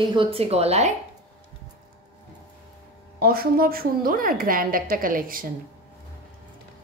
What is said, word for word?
এই হচ্ছে গলায়, অসম্ভব সুন্দর আর গ্র্যান্ড একটা কালেকশন।